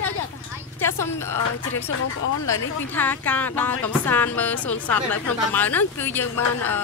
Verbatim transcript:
Cha xong chỉ điểm số bóng ổn lại đến khi tha ca đa cộng san mơ sồn sạt lại không tầm mới nó cứ dương ban